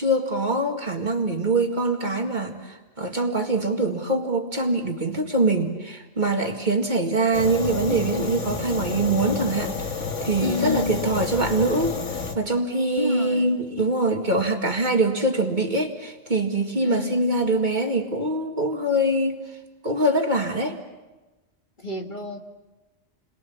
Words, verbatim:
chưa có khả năng để nuôi con cái mà ở trong quá trình sống thử mà không có trang bị đủ kiến thức cho mình, mà lại khiến xảy ra những cái vấn đề ví dụ như có thai ngoài ý muốn chẳng hạn, thì rất là thiệt thòi cho bạn nữ. Và trong khi Đúng rồi. đúng rồi, kiểu hà- cả hai đều chưa chuẩn bị ấy, thì thì khi mà Ừm, sinh ra đứa bé thì cũng cũng hơi cũng hơi vất vả đấy. thiệt luôn.